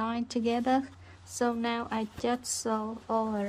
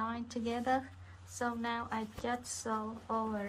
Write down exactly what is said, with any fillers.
join together. So now I just sew over